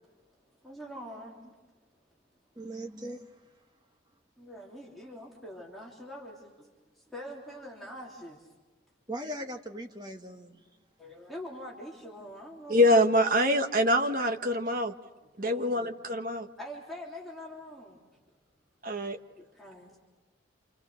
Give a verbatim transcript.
How's it going? Nothing. Yeah, me either. I'm feeling nauseous. I've been still feeling nauseous. Why y'all got the replays on? It was Mardisha on. Yeah, my I ain't, and I don't know how to cut them off. They wouldn't want to let me cut them off. Hey, Fat, make another room. All right.